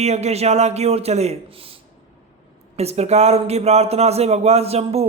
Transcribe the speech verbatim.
यज्ञशाला की ओर चले। इस प्रकार उनकी प्रार्थना से भगवान शंभु